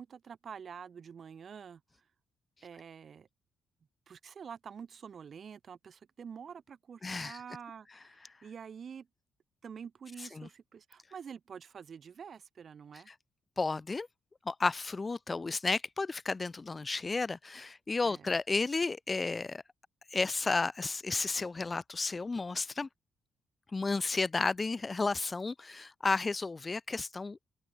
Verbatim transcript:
muito atrapalhado de manhã, eh, porque sei lá, tá muito sonolento, é uma pessoa que demora pra acordar, e aí, também por isso eu Sim. fico pens mas ele pode fazer de véspera, não é? Pode, o a fruta, o snack pode ficar dentro da lancheira, e É. outra, ele, eh, essa esse seu relato seu mostra uma ansiedade em relação a resolver a questão